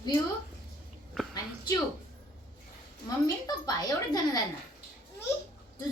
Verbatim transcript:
विहू आणि चू, mummy papa एवढे जण जाणार.